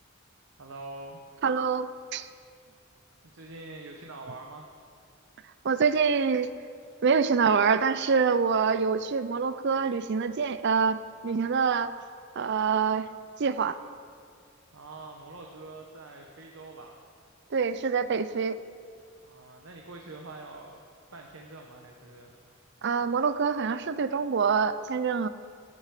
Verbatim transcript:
Hello，Hello，你最近有去哪玩吗？我最近没有去哪玩儿，但是我有去摩洛哥旅行的建呃旅行的呃计划。啊，摩洛哥在非洲吧？对，是在北非。啊，那你过去的话要办签证吗？还是？啊，摩洛哥好像是对中国签证